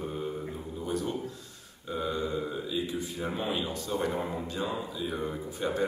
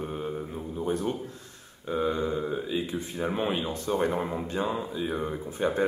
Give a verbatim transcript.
euh, nos, nos réseaux euh, et que finalement il en sort énormément de bien et euh, qu'on fait appel